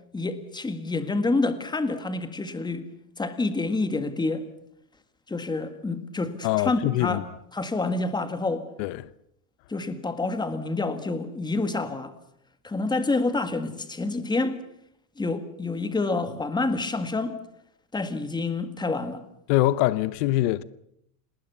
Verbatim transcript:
也去眼睁睁的看着他那个支持率在一点一点的跌，就是嗯，就川普他、哦、他说完那些话之后，对，就是保保守党的民调就一路下滑，可能在最后大选的前几天有有一个缓慢的上升，但是已经太晚了。对，我感觉 P P 的